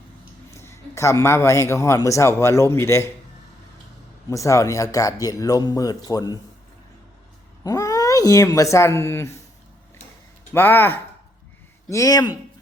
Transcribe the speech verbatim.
ค่ำมาพอแห้งก็ฮ้อนมื้อเช้าเพราะว่าลมอยู่เด้มื้อเช้านี่อากาศเย็นลมมืดฝนว้ายยิ้มว่าซั่นบ่ยิ้ม